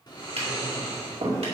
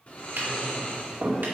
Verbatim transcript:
(no speech)